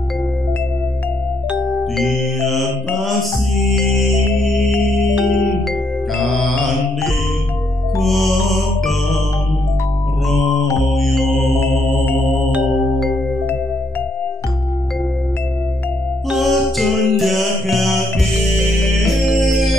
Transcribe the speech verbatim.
Dia masih kandeng gotong royong. Ojo njagake